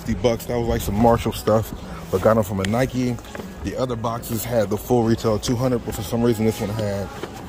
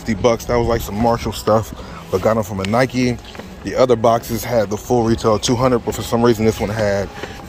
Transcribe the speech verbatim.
fifty bucks. That was like some Marshall stuff, but got them from a Nike. The other boxes had the full retail two hundred, but for some reason this one had